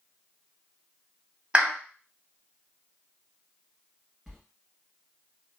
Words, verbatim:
(no speech)